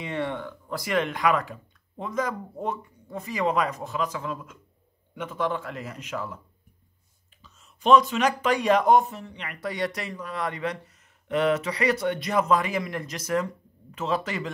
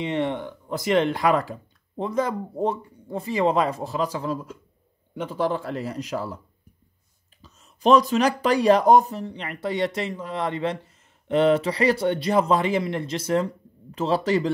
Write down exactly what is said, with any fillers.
وسيلة للحركة، وفيه وظائف أخرى سوف نتطرق إليها إن شاء الله. فولتس هناك طية أوفن، يعني طيتين غالبا تحيط الجهة الظهرية من الجسم، تغطيه